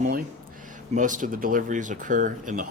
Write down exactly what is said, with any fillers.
Most of the deliveries occur in the